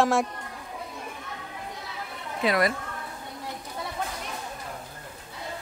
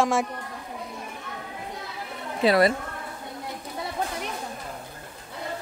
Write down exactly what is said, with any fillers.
Mac. Quiero ver.